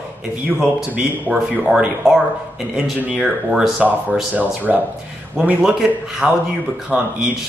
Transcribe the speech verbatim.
if you hope to be, or if you already are, an engineer or a software sales rep. When we look at how do you become each